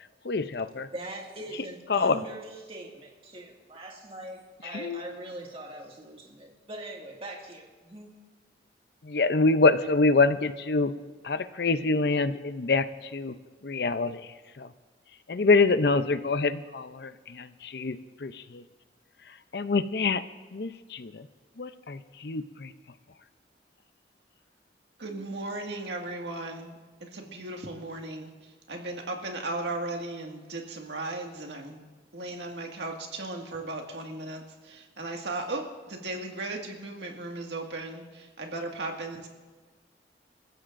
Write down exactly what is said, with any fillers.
Please help her. Keep an going. Yeah, we want so we want to get you out of crazy land and back to reality. So anybody that knows her, go ahead and call her, and she appreciates. And with that, Miss Judith, what are you grateful for? Good morning, everyone. It's a beautiful morning. I've been up and out already and did some rides, and I'm laying on my couch chilling for about twenty minutes. And I saw, oh, the Daily Gratitude Movement room is open. I better pop in and